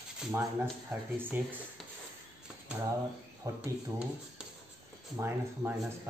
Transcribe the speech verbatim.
minus thirty six बराबर forty two, minus minus